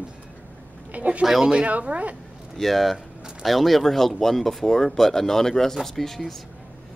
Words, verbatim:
And you're trying I only, to get over it? Yeah. I only ever held one before, but a non-aggressive species.